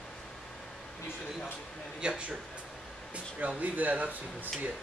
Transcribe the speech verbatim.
Can you show me how to command? Yeah, sure. Here, I'll leave that up so you can see it.